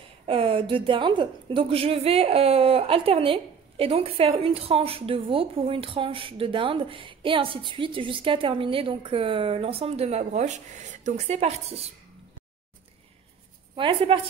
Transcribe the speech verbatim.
euh, de dinde. Donc je vais euh, alterner et donc faire une tranche de veau pour une tranche de dinde et ainsi de suite jusqu'à terminer donc euh, l'ensemble de ma broche. Donc c'est parti. Voilà, c'est parti.